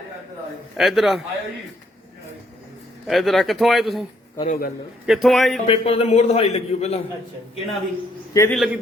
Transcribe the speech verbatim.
ਇੱਧਰ ਆ ਇੱਧਰ ਆ ਕਿੱਥੋਂ ਆਏ ਤੁਸੀਂ? ਕਰੋ ਗੱਲ। ਕਿੱਥੋਂ ਆਏ ਜੀ? ਪੇਪਰ ਤੇ ਮੋਹਰ ਦਿਖਾਈ ਲੱਗੀ ਪਹਿਲਾਂ। ਅੱਛਾ ਕਿਹਨਾਂ ਦੀ? ਕਿਹਦੀ ਲੱਗੀ?